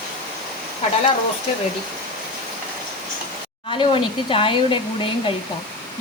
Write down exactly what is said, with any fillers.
കടല roast ready. നാല് മണിക്ക് ചായയുടെ കൂടെയും കഴിക്കാം.